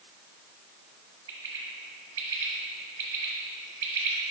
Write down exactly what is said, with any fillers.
(no speech)